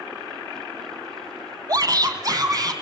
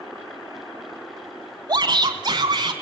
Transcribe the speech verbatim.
What are you doing?